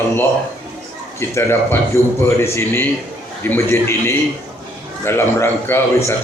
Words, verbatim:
Allah, kita dapat jumpa di sini, di masjid ini, dalam rangka wisata